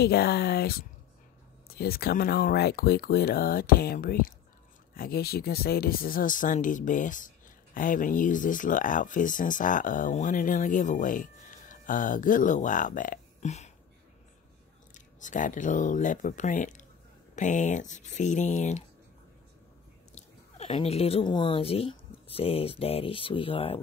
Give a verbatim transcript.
Hey guys, just coming on right quick with uh Tambry. I guess you can say this is her Sunday's best. I haven't used this little outfit since I uh won it in a giveaway a uh, good little while back. It's got the little leopard print pants, feet in, and the little onesie. It says Daddy, Sweetheart.